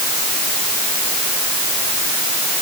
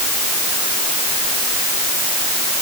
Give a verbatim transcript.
(no speech)